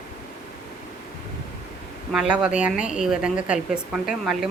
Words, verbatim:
మళ్ళీ ఉదయాన్నే ఈ విధంగా కలిపేసుకుంటే మళ్ళీ